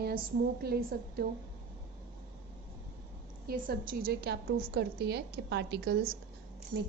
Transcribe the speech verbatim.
या स्मोक ले सकते हो। ये सब चीज़ें क्या प्रूव करती है कि पार्टिकल्स